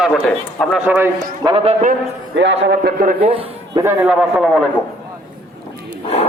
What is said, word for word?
বটে। আপনারা সবাই ভালো থাকবেন এই আশাবাদ ব্যক্ত রেখে বিদায় নিলাম। আসসালামু আলাইকুম।